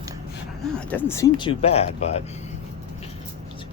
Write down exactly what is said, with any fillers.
I don't know, it doesn't seem too bad, but